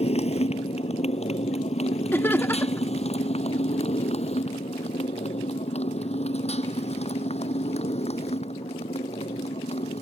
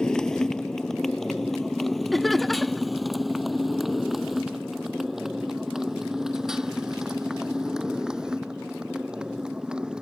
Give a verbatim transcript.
(no speech)